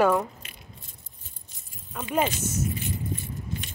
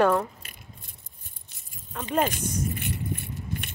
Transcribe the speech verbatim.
Now, I'm blessed.